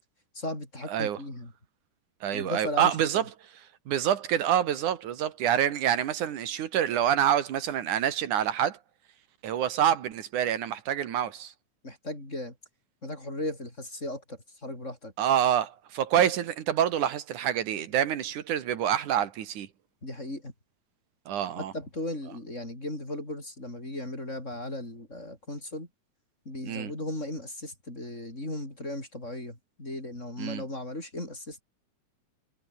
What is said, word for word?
صعب التحكم ايوه فيها. ايوه ايوه، متوفر عليه اه شوتات. بالظبط. بالظبط كده، اه بالظبط بالظبط. يعني يعني مثلا الشوتر، لو انا عاوز مثلا انشن على حد، هو صعب بالنسبه لي، انا محتاج الماوس. محتاج محتاج حرية في الحساسية اكتر، تتحرك براحتك. اه اه، فكويس انت انت برضو لاحظت الحاجه دي، دايما الشوترز بيبقوا احلى على البي سي. دي حقيقة. اه اه. حتى بتوع ال- يعني الجيم ديفلوبرز لما بيجي يعملوا لعبة على الكونسول، امم بيزودوا هم ايم اسيست ليهم بطريقة مش طبيعية. ليه؟ لان هم لو امم ما عملوش ايم اسيست